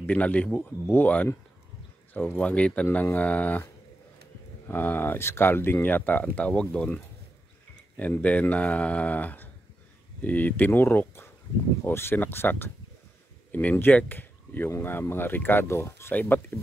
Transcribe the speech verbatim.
binalibuan sa pamamagitan ng uh, uh, scalding yata ang tawag doon, and then uh, itinurok o sinaksak, in-inject yung uh, mga ricado sa iba't iba